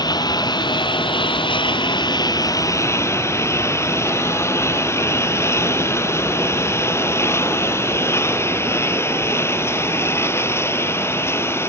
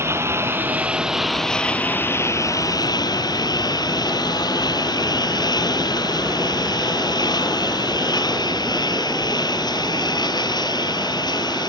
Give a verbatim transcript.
(no speech)